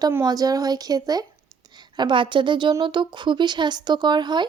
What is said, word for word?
মজার হয় খেতে আর বাচ্চাদের জন্য তো খুবই স্বাস্থ্যকর হয়।